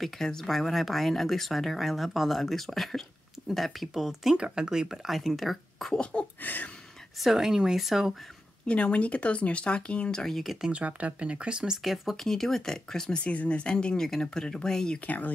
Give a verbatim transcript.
because why would I buy an ugly sweater? I love all the ugly sweaters that people think are ugly, but I think they're cool. So anyway, so, you know, when you get those in your stockings or you get things wrapped up in a Christmas gift, what can you do with it? Christmas season is ending. You're going to put it away. You can't really